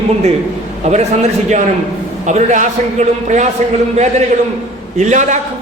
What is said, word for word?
ണ്ട് അവരെ സന്ദർശിക്കാനും അവരുടെ ആശങ്കകളും പ്രയാസങ്ങളും വേദനകളും ഇല്ലാതാക്കും